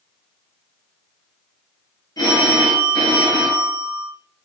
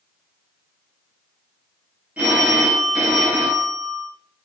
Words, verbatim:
(no speech)